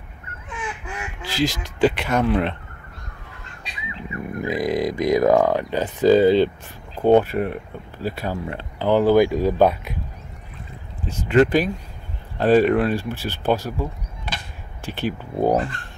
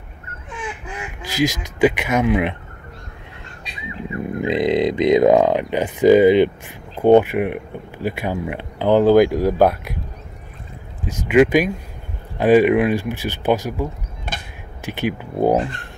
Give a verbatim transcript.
just the camera, maybe about a third, a quarter of the camera, all the way to the back. It's dripping. I let it run as much as possible to keep it warm.